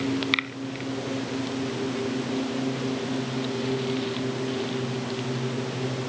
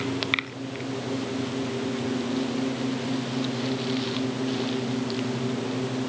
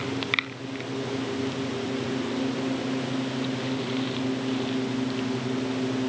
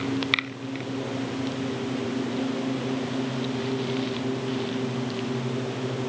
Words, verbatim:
(no speech)